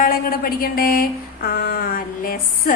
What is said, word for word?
അടയാളം കൂടെ പഠിക്കണ്ടേ? ആ ലെസ്.